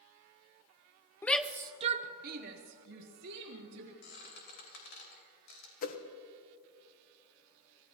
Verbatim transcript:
Mister Penis, you seem to be...